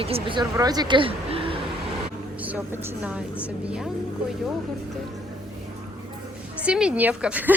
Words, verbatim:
Якісь бутербродики. Все починається. Б'янко, йогурти. Семидневка.